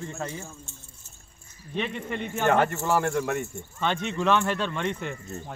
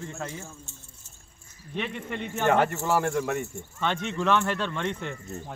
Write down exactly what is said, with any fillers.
दिखाइए, ये किससे ली थी आपने? हाजी गुलाम हैदर मरी से। हाजी गुलाम हैदर मरी से।